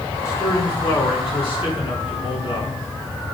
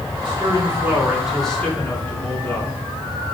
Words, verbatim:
Stir in the flour until stiff enough to mold up.